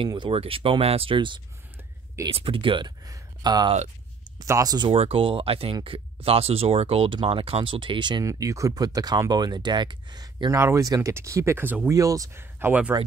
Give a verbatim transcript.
with Orcish Bowmasters. It's pretty good. Uh, Thassa's Oracle, I think Thassa's Oracle, Demonic Consultation, you could put the combo in the deck. You're not always going to get to keep it because of wheels. However, I